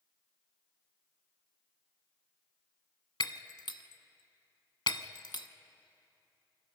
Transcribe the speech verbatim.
(no speech)